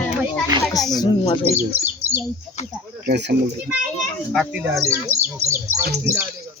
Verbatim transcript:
काय समज